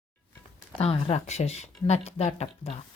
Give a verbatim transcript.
ਤਾਂ ਰਾਖਸ਼ ਨੱਚਦਾ ਟੱਪਦਾ